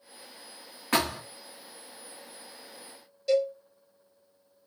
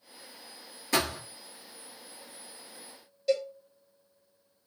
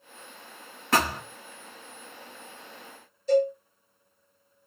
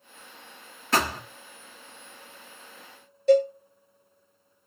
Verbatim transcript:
(no speech)